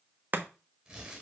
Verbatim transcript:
(no speech)